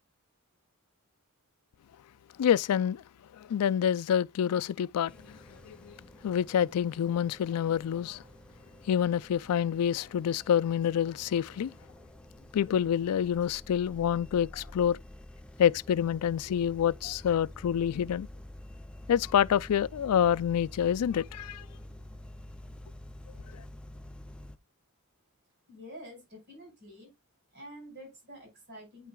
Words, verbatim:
Yes, and then there's the curiosity part, which I think humans will never lose. Even if we find ways to discover minerals safely, people will, uh, you know, still want to explore, experiment, and see what's uh, truly hidden. It's part of your our nature, isn't it? Yes, definitely. And that's the exciting